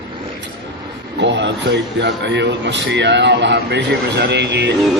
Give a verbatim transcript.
Kohan sõitjad jõudmas siia enam-vähem esimese ringi